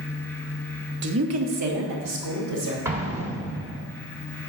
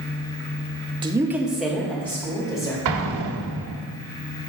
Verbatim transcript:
Do you consider that the school deserves